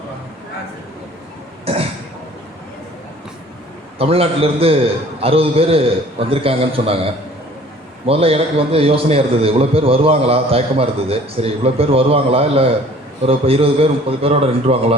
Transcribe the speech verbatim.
தமிழ்நாட்டிலேருந்து அறுபது பேர் வந்திருக்காங்கன்னு சொன்னாங்க. முதல்ல எனக்கு வந்து யோசனையாக இருந்தது, இவ்வளோ பேர் வருவாங்களா, தயக்கமாக இருந்தது. சரி, இவ்வளோ பேர் வருவாங்களா, இல்லை ஒரு இப்போ இருபது பேர் முப்பது பேரோட நின்றுவாங்களா